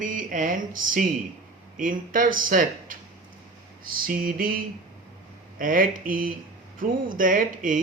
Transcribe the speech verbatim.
B and C intersect C D at E, prove that A